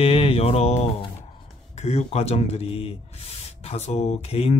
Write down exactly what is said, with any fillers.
여러 교육 과정들이 다소 개인